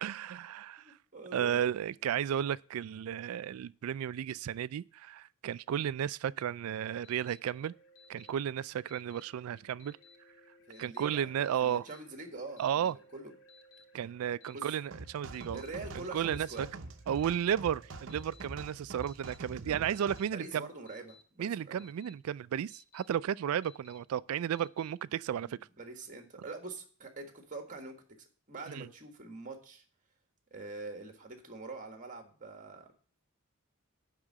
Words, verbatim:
آه، ك- عايز اقول لك ال- البريميوم ليج السنه دي كان كل الناس فاكره ان الريال هيكمل. كان كل الناس فاكره ان برشلونه هيكمل. كان كل ال- الناس اه الشامبيونز ليج، اه اه كله. كان كان كل بص، الشامبيونز ليج اه الريال كان كله كل عشان الناس السكواد. فاكره. او الليفر الليفر كمان الناس استغربت انها كملت. يعني عايز اقول لك مين اللي باريس مكمل. برضو مرعبه، مين باريس اللي مكمل مرعبه. مين اللي مكمل باريس. حتى لو كانت مرعبه كنا متوقعين الليفر تكون ممكن تكسب على فكره. باريس انت لا، بص، ك- انت كنت تتوقع ان ممكن تكسب بعد ما امم. تشوف الماتش آه، اللي في حديقه الامراء على ملعب آه،